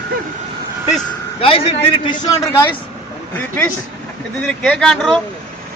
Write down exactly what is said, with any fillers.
టిష్ guys, ఇది టిష్ అంటారు guys, ఇది టిష్, ఇది కేక్ అంటారు.